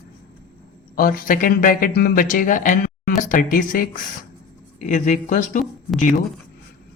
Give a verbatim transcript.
और second bracket में बचेगा N minus thirty six is equal to zero.